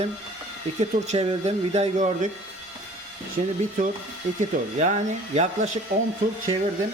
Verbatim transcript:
İki tur çevirdim. Vidayı gördük. Şimdi bir tur, iki tur. Yani yaklaşık on tur çevirdim.